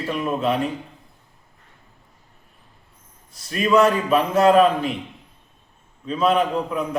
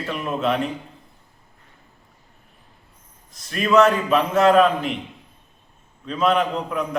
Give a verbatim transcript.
లో కానీ శ్రీవారి బంగారాన్ని విమాన గోపురం